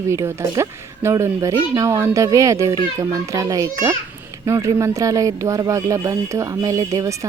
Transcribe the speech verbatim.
ವಿಡಿಯೋದಾಗ ನೋಡೋಣ ಬರ್ರಿ. ನಾವು ಆನ್ ದ ವೇ ಅದೇವ್ರಿ ಈಗ ಮಂತ್ರಾಲಯಕ್ಕೆ. ನೋಡ್ರಿ ಮಂತ್ರಾಲಯದ ದ್ವಾರ ಬಾಗ್ಲ ಬಂತು. ಆಮೇಲೆ ದೇವಸ್ಥಾನ